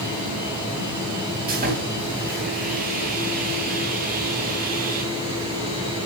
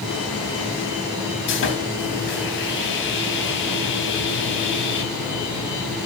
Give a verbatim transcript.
(no speech)